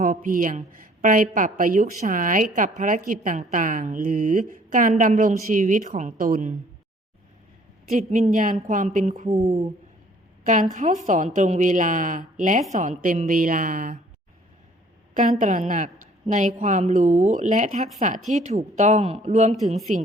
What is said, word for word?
พอเพียงไปปรับประยุกต์ใช้กับภารกิจต่างๆหรือการดำรงชีวิตของตนจิตวิญญาณความเป็นครูการเข้าสอนตรงเวลาและสอนเต็มเวลาการตระหนักในความรู้และทักษะที่ถูกต้องรวมถึงสิ่ง